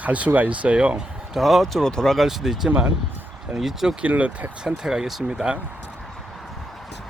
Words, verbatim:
갈 수가 있어요. 저쪽으로 돌아갈 수도 있지만 저는 이쪽 길을 선택하겠습니다.